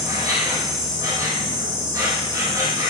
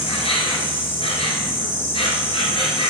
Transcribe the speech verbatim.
(no speech)